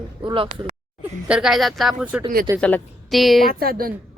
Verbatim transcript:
Vlog सुरू. तर काय आता आपण सुटून घेतोय. चला ते दोन